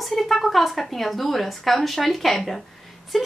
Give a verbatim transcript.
Se ele tá com aquelas capinhas duras, caiu no chão, ele quebra. Se ele